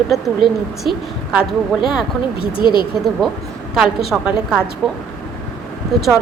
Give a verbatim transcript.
ওটা তুলে নিচ্ছি, কাচবো বলে এখনই ভিজিয়ে রেখে দেবো, কালকে সকালে কাচবো। তো চল